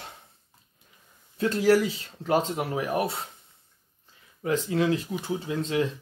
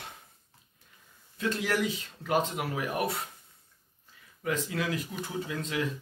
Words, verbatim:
vierteljährlich und lade sie dann neu auf, weil es ihnen nicht gut tut, wenn sie